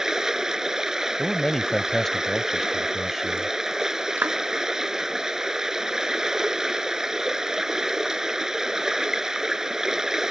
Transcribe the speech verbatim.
There were many fantastic actors back in the show.